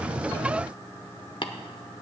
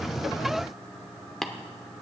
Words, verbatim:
(no speech)